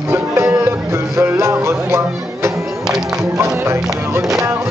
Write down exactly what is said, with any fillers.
de belle que je la reçois. Mais souvent, je regarde